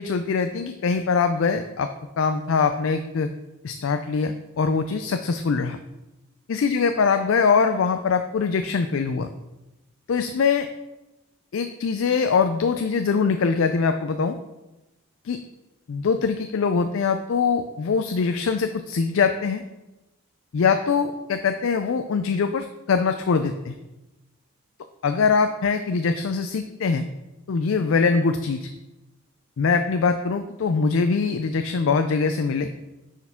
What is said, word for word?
चलती रहती है कि कहीं पर आप गए, आपको काम था, आपने एक स्टार्ट लिया और वो चीज़ सक्सेसफुल रहा। किसी जगह पर आप गए और वहाँ पर आपको रिजेक्शन फ़ील हुआ। तो इसमें एक चीज़ें और दो चीज़ें ज़रूर निकल के आती हैं, मैं आपको बताऊँ कि दो तरीके के लोग होते हैं, या तो वो उस रिजेक्शन से कुछ सीख जाते हैं, या तो क्या कहते हैं वो उन चीज़ों को करना छोड़ देते हैं। तो अगर आप हैं कि रिजेक्शन से सीखते हैं, तो ये वेल एंड गुड चीज़। मैं अपनी बात करूँ तो मुझे भी रिजेक्शन बहुत जगह से मिले,